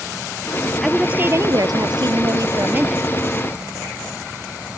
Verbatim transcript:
I would have stayed anywhere to have seen him only for a minute.